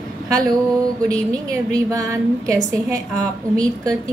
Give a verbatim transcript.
Hello, good evening everyone. कैसे हैं आप? उम्मीद करती